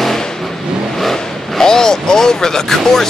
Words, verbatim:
all over the course.